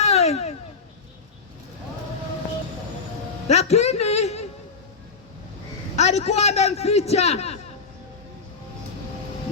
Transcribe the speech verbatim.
lakini alikuwa amemficha.